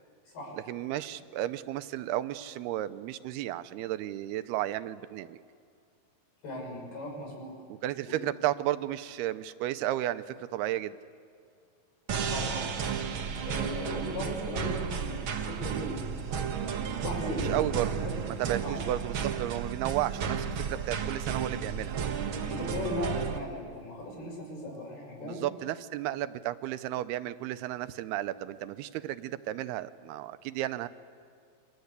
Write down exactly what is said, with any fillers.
صح. لكن مش مش ممثل او مش مش مذيع عشان يقدر يطلع يعمل برنامج. فعلا كلامك مظبوط. وكانت الفكره بتاعته برضو مش مش كويسه قوي، يعني فكره طبيعيه جدا. مش قوي برضو، ما تابعتوش برضو بالظبط، هو ما بينوعش، نفس الفكره بتاعت كل سنه هو اللي بيعملها. بالظبط نفس المقلب بتاع كل سنه، هو بيعمل كل سنه نفس المقلب. طب انت ما فيش فكره جديده بتعملها؟ ما اكيد يعني انا